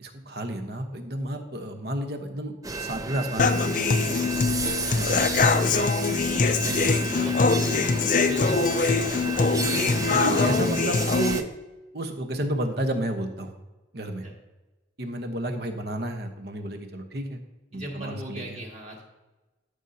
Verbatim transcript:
इसको खा लिए ना आप एकदम आप अ, मान लीजिए आप एकदम सातवें आसमान पे पहुँच गए। Like I was only yesterday, all things that go away, only my तो ऐसा lonely. मतलब अब उस ओकेज़न पे बनता है जब मैं बोलता हूँ घर में कि मैंने बोला कि भाई बनाना है, तो मम्मी बोलेगी चलो ठीक है, कि तुम जब मन एडवांस हो के ले गया कि आना। हाँ, आज